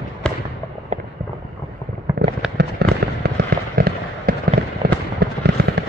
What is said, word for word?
(no speech)